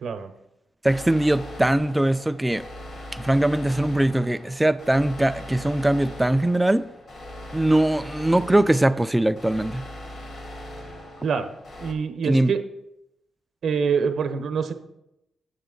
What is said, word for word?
claro. Se ha extendido tanto eso que, francamente, hacer un proyecto que sea tan ca- que sea un cambio tan general, no, no creo que sea posible actualmente. Claro, y, y Que es ni- que, eh, por ejemplo, no sé,